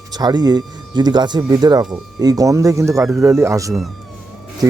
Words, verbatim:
ছাড়িয়ে যদি গাছে বেঁধে রাখো, এই গন্ধে কিন্তু কাঠবিড়ালি আসবে না। ঠিক